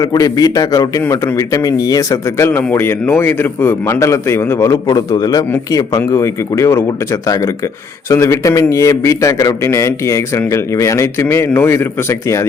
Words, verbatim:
இருக்கக்கூடிய beta carotene மற்றும் vitamin A சத்துக்கள் நம்முடைய நோய் எதிர்ப்பு மண்டலத்தை வந்து வலுப்படுத்துவதில் முக்கிய பங்கு வகிக்கக்கூடிய ஒரு ஊட்டச்சத்தாக இருக்குது. ஸோ இந்த vitamin A, beta carotene, anti ஆக்சிடென்ட்கள் இவை அனைத்துமே நோய் எதிர்ப்பு சக்தி